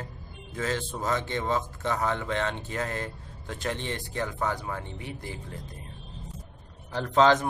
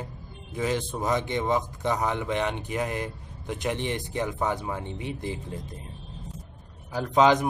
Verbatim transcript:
जो है सुबह के वक्त का हाल बयान किया है। तो चलिए इसके अल्फाज मानी भी देख लेते हैं। अल्फाज